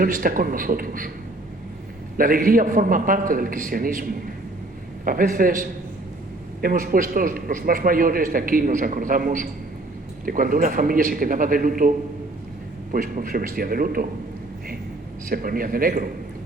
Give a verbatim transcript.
El Señor está con nosotros. La alegría forma parte del cristianismo. A veces hemos puesto, los más mayores de aquí nos acordamos de cuando una familia se quedaba de luto, pues, pues se vestía de luto, ¿eh? Se ponía de negro.